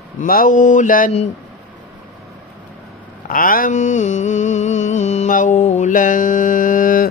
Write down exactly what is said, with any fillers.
مولا عن مولا